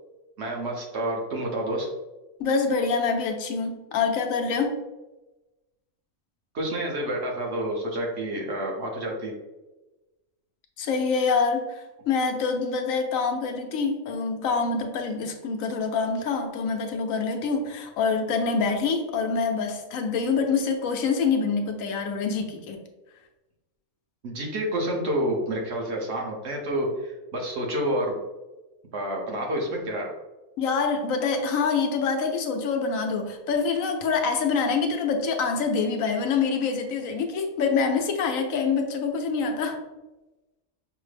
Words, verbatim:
मैं मस्त। और तुम बताओ दोस्त। बस बढ़िया, मैं भी अच्छी हूँ। और क्या कर रहे हो? कुछ नहीं, ऐसे ही बैठा था तो सोचा कि अ, बात हो जाती। सही है यार। मैं तो पता है काम कर रही थी। अ, काम मतलब कल स्कूल का थोड़ा काम था तो मैं कहा चलो कर लेती हूँ। और करने बैठी और मैं बस थक गई हूँ, बट मुझसे क्वेश्चन ही नहीं बनने को तैयार हो रहे जीके के। जीके क्वेश्चन तो मेरे ख्याल से आसान होते हैं, तो बस सोचो और ब- बना दो, इसमें क्या है। यार बता, हाँ ये तो बात है कि सोचो और बना दो। पर फिर ना थोड़ा ऐसा बनाना है कि थोड़े बच्चे आंसर दे भी पाए, वरना मेरी बेइज्जती हो जाएगी कि भाई मैम ने सिखाया क्या, इन बच्चों को कुछ नहीं आता।